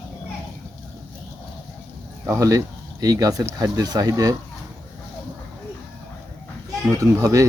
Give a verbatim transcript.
তাহলে এই গাছের খাদ্যের চাহিদা নতুনভাবে